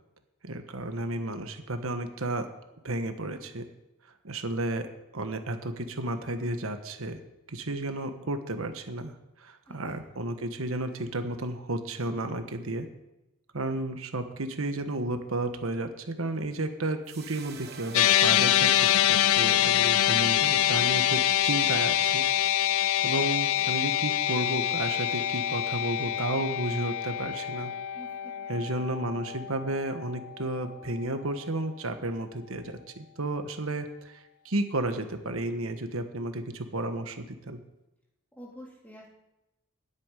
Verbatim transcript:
এর কারণে আমি মানসিকভাবে অনেকটা ভেঙে পড়েছি। আসলে অনে এত কিছু মাথায় দিয়ে যাচ্ছে, কিছুই যেন করতে পারছি না। আর কোন কিছুই যেন ঠিকঠাক মতন হচ্ছেও না আমাকে দিয়ে। কারণ সবকিছুই যেন উলটপালট হয়ে যাচ্ছে। কারণ এই যে একটা ছুটির মধ্যে কিভাবে বাজেটটা ঠিক করব এবং ভ্রমণ করব তা নিয়ে খুব চিন্তায় আছি। এবং আমি যে কি করব, কার সাথে কি কথা বলব তাও বুঝে উঠতে পারছি না। এর জন্য মানসিকভাবে অনেকটা ভেঙেও পড়ছি এবং চাপের মধ্যে দিয়ে যাচ্ছি। তো আসলে কি করা যেতে পারে এই নিয়ে যদি আপনি আমাকে কিছু পরামর্শ দিতেন? অবশ্যই। আস